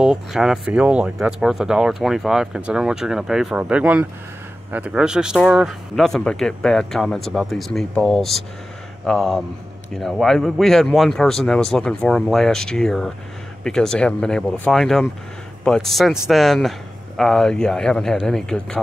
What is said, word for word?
kind of feel like that's worth a dollar twenty-five considering what you're going to pay for a big one at the grocery store. Nothing but get bad comments about these meatballs. Um, you know, I, we had one person that was looking for them last year because they haven't been able to find them. But since then, uh, yeah, I haven't had any good comments.